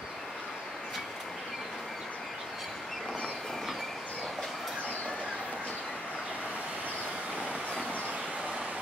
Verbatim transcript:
(no speech)